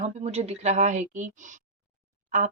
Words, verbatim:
यहाँ पे मुझे दिख रहा है कि आप